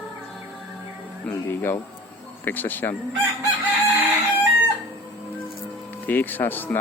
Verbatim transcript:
Ligaw. Texas yan. Texas na